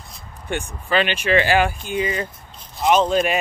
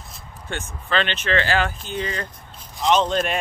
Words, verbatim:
Put some furniture out here, all of that.